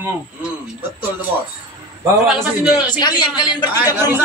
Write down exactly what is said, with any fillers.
Hmm, betul tuh bos. Bawa kalian kalian bertiga.